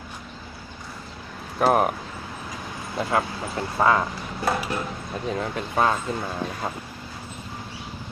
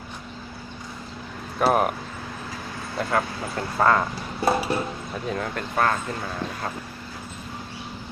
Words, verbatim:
ก็นะครับมันเป็นฝ้าเราจะเห็นว่ามันเป็นฝ้าขึ้นมานะครับ